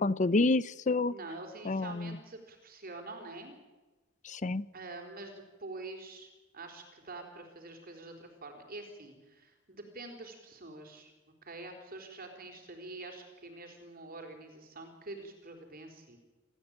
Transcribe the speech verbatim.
conta disso. Não, eles Hum, inicialmente proporcionam, né, sim, ah, mas depois acho que dá para fazer as coisas de outra forma. É assim, depende das pessoas, ok? Há pessoas que já têm estadia e acho que é mesmo a organização que lhes providencia.